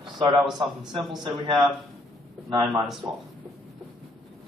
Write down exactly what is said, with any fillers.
Start out with something simple. Say we have nine minus twelve.